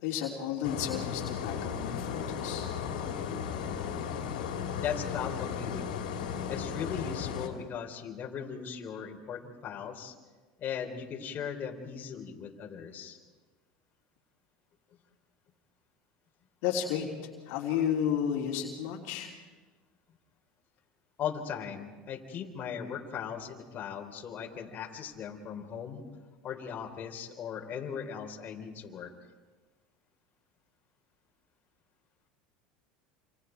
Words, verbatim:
Please have all the inserters to back up your photos. That's cloud computing. It's really useful because you never lose your important files and you can share them easily with others. That's great. Have you used it much? All the time, I keep my work files in the cloud so I can access them from home or the office or anywhere else I need to work.